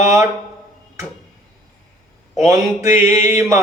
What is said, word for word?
অন্তে